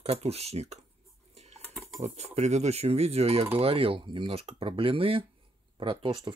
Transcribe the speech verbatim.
катушечник. Вот в предыдущем видео я говорил немножко про блины, про то, что